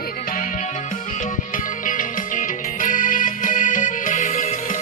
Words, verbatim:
(no speech)